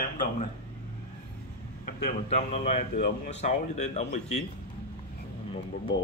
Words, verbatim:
ống đồng này H T một trăm nó loa từ ống sáu cho đến ống mười chín, một, một bộ